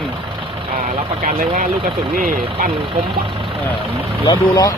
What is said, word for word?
อ่ารับประกันเลยว่าลูกกระสุนนี่ปั้นคมปักเออแล้วดูแล้ว